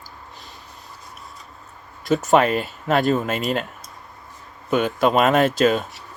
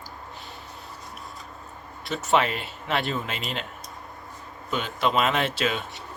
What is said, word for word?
ชุดไฟน่าจะอยู่ในนี้เนี่ยเปิดต่อมาน่าจะเจอ